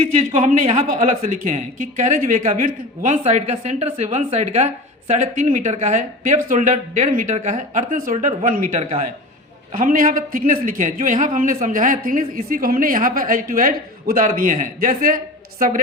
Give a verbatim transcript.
इस चीज को हमने यहाँ पर अलग से लिखे हैं कि कैरेज वे का विड्थ वन साइड का सेंटर से वन साइड का साढ़े तीन मीटर का है, पेव शोल्डर डेढ़ मीटर का है, अर्थन शोल्डर वन मीटर का है। हमने यहाँ पर थिकनेस लिखे हैं, जो यहाँ पर हमने समझाया थिकनेस, इसी को हमने यहाँ पर एज टू एज उतार दिए हैं। जैसे सब